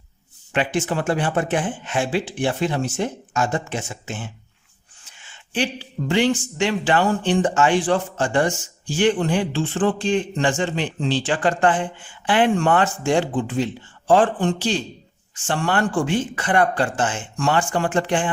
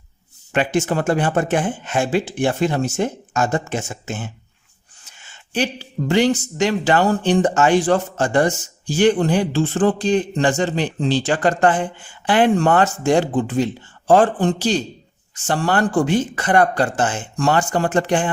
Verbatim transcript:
Practice का मतलब यहाँ पर क्या है, हैबिट, या फिर हम इसे आदत कह सकते हैं। It brings them down in the eyes of others, ये उन्हें दूसरों के नज़र में नीचा करता है। एंड मार्स देयर गुडविल, और उनकी सम्मान को भी खराब करता है। मार्स का मतलब क्या है